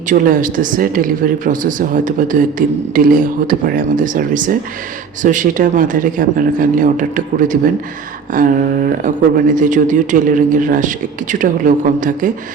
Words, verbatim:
চলে আসতেছে, ডেলিভারি প্রসেসে হয়তো বা দু একদিন ডিলে হতে পারে আমাদের সার্ভিসে। সো সেটা মাথায় রেখে আপনারা কাইন্ডলি অর্ডারটা করে দিবেন। আর কোরবানিতে যদিও টেলারিংয়ের রাশ কিছুটা হলেও কম থাকে,